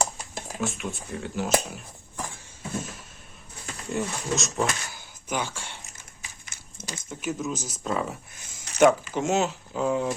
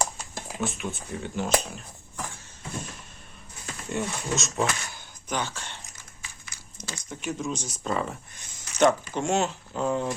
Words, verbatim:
Ось тут співвідношення. І лушпа. Так. Ось такі, друзі, справи. Так, кому... Е